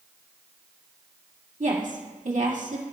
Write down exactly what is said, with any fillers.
Yes, it has